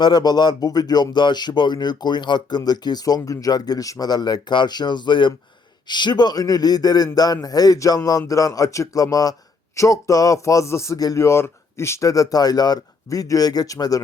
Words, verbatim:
Merhabalar, bu videomda Shiba Inu coin hakkındaki son güncel gelişmelerle karşınızdayım. Shiba Inu liderinden heyecanlandıran açıklama, çok daha fazlası geliyor. İşte detaylar. Videoya geçmeden